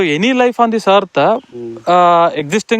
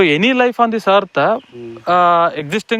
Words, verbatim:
Any life on this earth, uh, existing